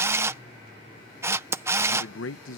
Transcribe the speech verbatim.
A great